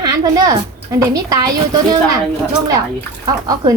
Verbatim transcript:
อาหารเพิ่นเด้ออันเดี๋ยวมีตายอยู่ตัวนึงน่ะลงแล้วเอาเอาขึ้น